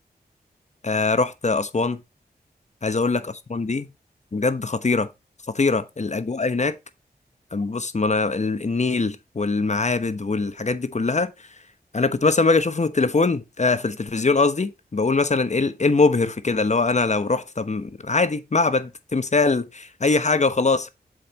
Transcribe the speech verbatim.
آه رحت اسوان. عايز اقول لك اسوان دي بجد خطيره خطيره الاجواء هناك. بص، ما انا ال- النيل والمعابد والحاجات دي كلها، انا كنت مثلا باجي اشوفه في التليفون، آه في التلفزيون قصدي، بقول مثلا ايه ال- إيه المبهر في كده، اللي هو انا لو رحت طب عادي معبد تمثال اي حاجه وخلاص.